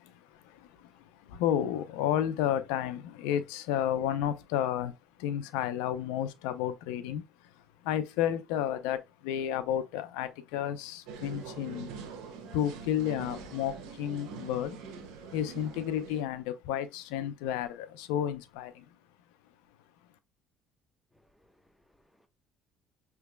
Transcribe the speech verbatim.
Oh, all the time. It's uh, one of the things I love most about reading. I felt uh, that way about uh, Atticus Finch in To Kill a Mockingbird. His integrity and quiet strength were so inspiring.